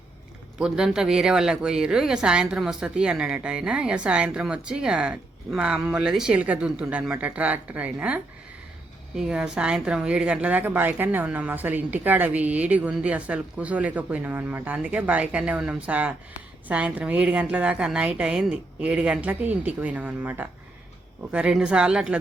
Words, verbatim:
పొద్దుంతా వేరే వాళ్ళకి పోయారు, ఇక సాయంత్రం వస్తుంది అన్నాడట ఆయన. ఇక సాయంత్రం వచ్చి ఇక మా అమ్మలది శిల్క దున్తుండ అనమాట ట్రాక్టర్ ఆయన. ఇక సాయంత్రం ఏడు గంటల దాకా బాయికన్నే ఉన్నాం. అసలు ఇంటికాడ అవి ఏడిగా ఉంది, అసలు కూసోలేకపోయినాం అనమాట. అందుకే బాయికన్నే ఉన్నాం. సా సాయంత్రం ఏడు గంటల దాకా నైట్ అయింది. ఏడు గంటలకి ఇంటికి పోయినాం అనమాట. ఒక రెండు సార్లు అట్లా